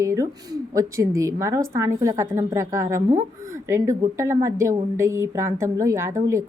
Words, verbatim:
పేరు వచ్చింది. మరో స్థానికుల కథనం ప్రకారము రెండు గుట్టల మధ్య ఉండే ఈ ప్రాంతంలో యాదవులు